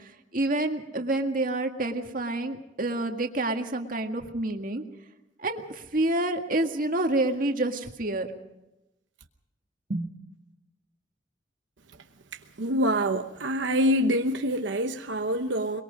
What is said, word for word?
Even when they are terrifying, uh, they carry some kind of meaning. And fear is, you know, rarely just fear. Wow, I didn't realize how long